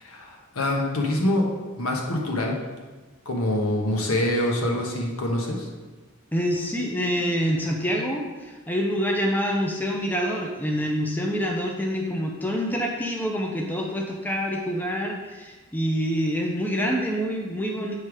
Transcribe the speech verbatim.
Ah, turismo más cultural, como museos o algo así, ¿conoces? Eh, sí, eh, en Santiago hay un lugar llamado Museo Mirador. En el Museo Mirador tienen como todo interactivo, como que todo puedes tocar y jugar. Y es muy grande, muy, muy bonito.